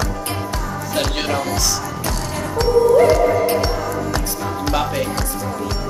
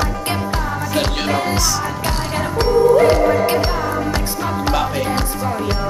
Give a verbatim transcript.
Sergio Ramos, Mbappe,